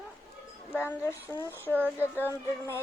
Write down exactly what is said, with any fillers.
Ben de şunu şöyle döndürmeye